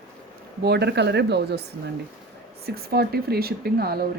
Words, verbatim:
Border కలరే blouse వస్తుందండి. Six forty free shipping all over.